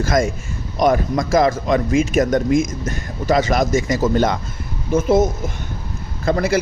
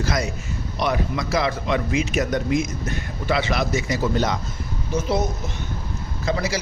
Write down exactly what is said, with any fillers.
दिखाए और मक्का और, और वीट के अंदर भी उतार चढ़ाव देखने को मिला। दोस्तों खबर निकल